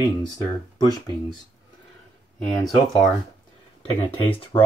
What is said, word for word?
beans. They're bush beans. And so far, taking a taste raw.